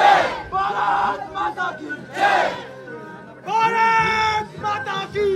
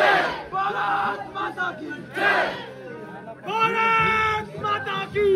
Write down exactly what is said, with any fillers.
भारत माता की जय। भारत माता की